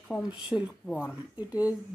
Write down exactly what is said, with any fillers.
from silkworm. It is